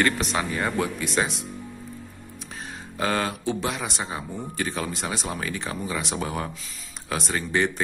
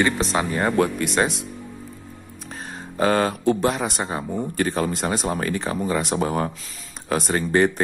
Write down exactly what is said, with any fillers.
Jadi pesannya buat Pisces, uh, ubah rasa kamu. Jadi kalau misalnya selama ini kamu ngerasa bahwa uh, sering bete,